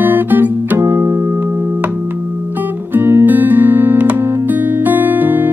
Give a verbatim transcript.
(no speech)